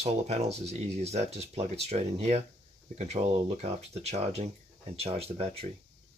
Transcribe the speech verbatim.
solar panels is easy as that. Just plug it straight in here. The controller will look after the charging and charge the battery.